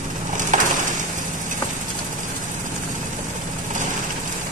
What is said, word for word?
(no speech)